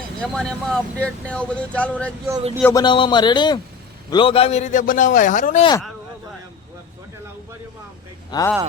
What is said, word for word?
એમાં ને એમાં અપડેટ ને એવું બધું ચાલુ રાખજો વિડીયો બનાવવામાં. રેડી? વ્લોગ આવી રીતે બનાવાય. સારું ને? હા.